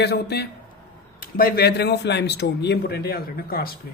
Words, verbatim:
कैसे होते हैं? Bye weathering of limestone. ये इंपॉर्टेंट है, याद रखना। Karst play